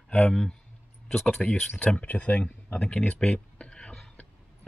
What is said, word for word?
Um, just got to get used to the temperature thing. I think it needs to be